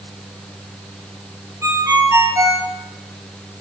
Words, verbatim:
(no speech)